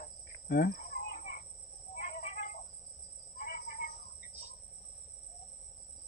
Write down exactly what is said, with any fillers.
হ্যাঁ